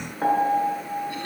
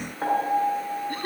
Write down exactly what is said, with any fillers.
(no speech)